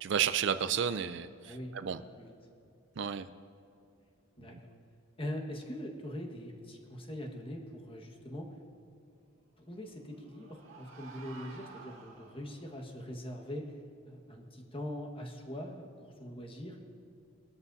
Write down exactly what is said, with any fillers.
Tu vas chercher la personne et Ah oui, mais bon, ouais. d'accord. Heu, est-ce que tu aurais des petits conseils à donner pour, heu, justement trouver cet équilibre entre le boulot et le loisir? C'est-à-dire de de réussir à se réserver, heu, un petit temps à soi pour son loisir